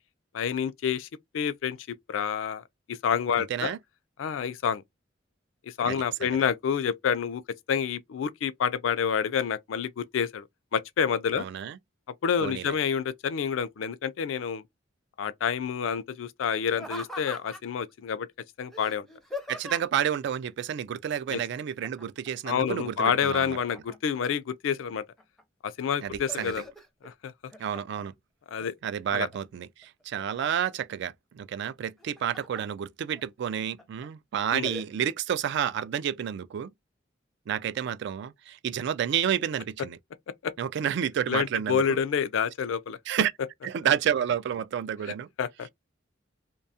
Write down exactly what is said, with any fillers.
పైనుంచే షిప్పే friendship రా ఈ song పాడతా. అంతేనా? ఆ! ఈ సాంగ్. ఈ సాంగ్ అది నా ఫ్రెండ్ సంగతి. నాకు చెప్పాడు. "నువ్వు ఖచ్చితంగా ఈ ఊరికి ఈ పాటే పాడేవాడివి" అని నాకు మళ్ళీ గుర్తు చేసాడు. మర్చిపోయా మధ్యలో. అవునా? అప్పుడు పోనీలే. నిజమే అయ్యుండొచ్చని నేను గూడా అనుకున్నా. ఎందుకంటే నేను ఆ టైము అంతా చూస్తే, ఆ ఇయర్ అంతా చూస్తే ఆ సినిమా వచ్చింది కాబట్టి ఖచ్చితంగా పాడే ఉంటా. ఖచ్చితంగా పాడే ఉంటావని చెప్పేసని నీకు గుర్తు లేకపోయినా యెస్. గాని మీ ఫ్రెండ్ గుర్తు అవును. చేసినందుకు నువ్వు "నువ్వు పాడావురా" అని గుర్తుపెట్టుకున్నావన్నమాట. వాడు నాకు గుర్తు మరీ గుర్తు చేసాడన్నమాట. ఆ సినిమాకి అది గుర్తు చేస్తారు కదా! సంగతి. అవును. అవును. అదే. అది బాగా అలా. అర్థమవుతుంది. చాలా చక్కగా ఓకేనా? ప్రతి పాట కూడాను గుర్తుపెట్టుకొని హ్మ్. హ్మ్. పాడి లిరిక్స్‌తో సహా అర్థం చెప్పినందుకు నాకైతే మాత్రం ఈ జన్మ ధన్యమైపోయిందనిపించింది. ఓకేనా? నీతోటి ఇలాంటి మాట్లాడినందుకు. బోలెడున్నాయి దాచా లోపల. దాచావా లోపల మొత్తం అంతా కూడాను.